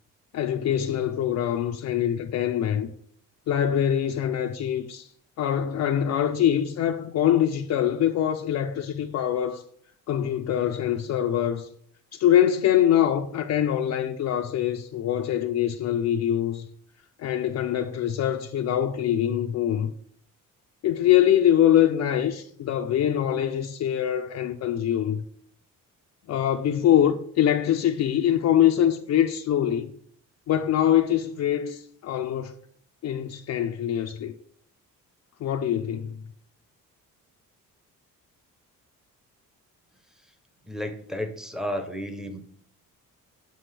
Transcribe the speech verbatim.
educational programs, and entertainment. Libraries and archives, ar- and archives have gone digital because electricity powers computers and servers. Students can now attend online classes, watch educational videos, and conduct research without leaving home. It really revolutionized the way knowledge is shared and consumed. Uh, before electricity, information spread slowly, but now it spreads almost instantaneously. What do you think? Like that's a really